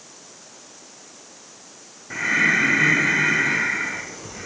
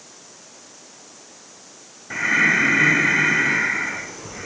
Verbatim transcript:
(no speech)